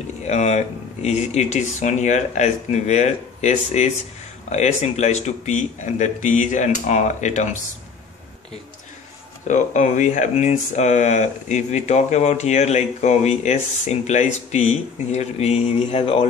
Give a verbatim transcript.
uh, it is shown here as where S is uh, S implies to P, and that P is an uh, atoms. Okay. So uh, we have means uh, if we talk about here like uh, we S implies P, here we, we have all